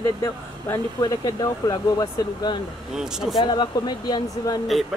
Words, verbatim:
bandikuwerekeddewo okulaga obwa Sseruganda naddala ba comedians banno